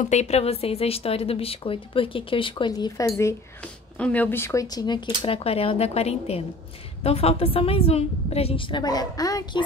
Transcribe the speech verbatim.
Contei pra vocês a história do biscoito, porque que eu escolhi fazer o meu biscoitinho aqui pra aquarela da quarentena. Então falta só mais um pra gente trabalhar. Ah, aqui